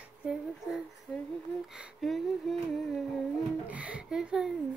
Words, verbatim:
If I